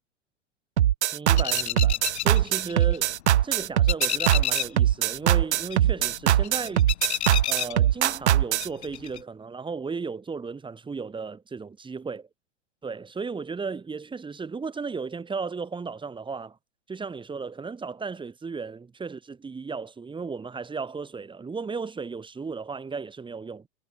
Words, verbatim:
明白明白。所以其实这个假设我觉得还蛮有意思的，因为因为确实是现在呃经常有坐飞机的可能，然后我也有坐轮船出游的这种机会。对，所以我觉得也确实是，如果真的有一天飘到这个荒岛上的话，就像你说的，可能找淡水资源确实是第一要素，因为我们还是要喝水的，如果没有水有食物的话，应该也是没有用。